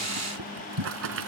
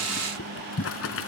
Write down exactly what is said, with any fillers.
(no speech)